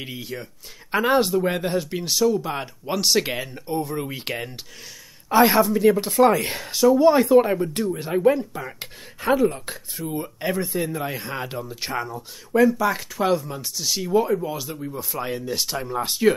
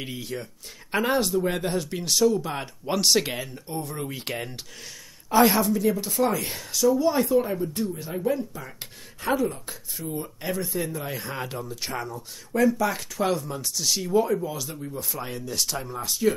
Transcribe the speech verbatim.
here. And as the weather has been so bad once again over a weekend, I haven't been able to fly. So what I thought I would do is I went back, had a look through everything that I had on the channel, went back twelve months to see what it was that we were flying this time last year.